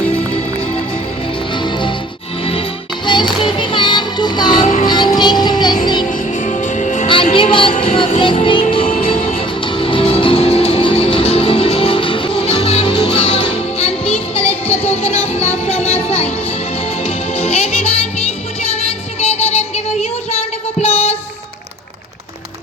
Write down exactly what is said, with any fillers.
Everyone, please put your hands together and give a huge round of applause.